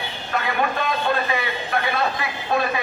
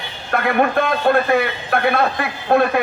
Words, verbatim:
তাকে মুরতাদ বলেছে, তাকে নাস্তিক বলেছে।